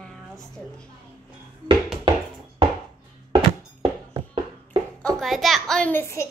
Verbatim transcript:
Okay, that almost hit